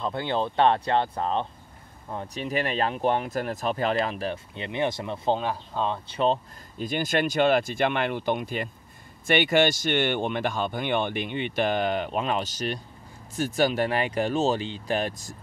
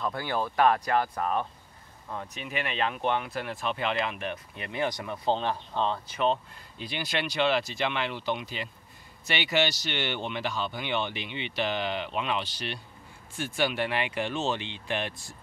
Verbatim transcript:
好朋友，大家早啊！今天的阳光真的超漂亮的，也没有什么风啊啊！秋已经深秋了，即将迈入冬天。这一棵是我们的好朋友领域的王老师自赠的那一个洛梨的